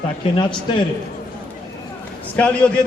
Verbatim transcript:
Takie na cztery. W skali od